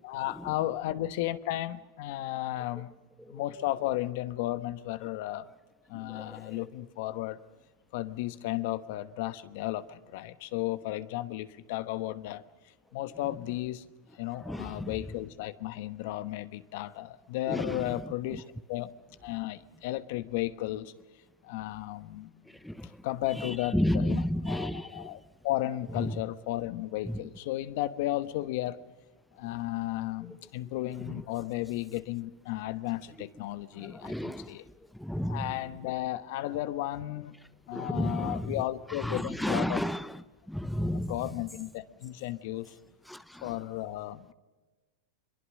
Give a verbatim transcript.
Uh, uh, at the same time, um most of our Indian governments were uh, uh, looking forward for these kind of uh, drastic development, right? So, for example, if we talk about that, most of these, you know, uh, vehicles like Mahindra or maybe Tata, they are uh, producing uh, uh, electric vehicles um, compared to that, uh, you know. Foreign culture, foreign vehicle. So in that way, also we are uh, improving or maybe getting uh, advanced technology, I can say. And uh, another one, uh, we also getting a lot of government in- incentives for. Uh,